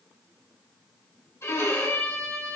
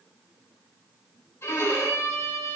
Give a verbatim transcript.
(no speech)